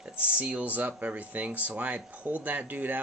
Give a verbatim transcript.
that seals up everything. So I pulled that dude out.